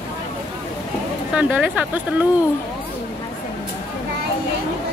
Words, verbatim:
Sandalnya satu telu.